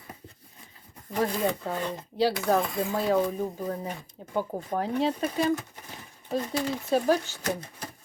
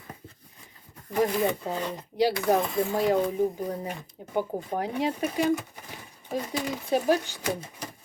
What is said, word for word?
виглядає. Як завжди, моє улюблене пакування таке. Ось дивіться, бачите?